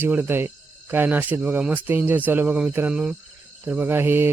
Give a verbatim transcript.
उडत आहे काय नाश्त्यात बघा मस्त एन्जॉय चालू बघा मित्रांनो. तर बघा हे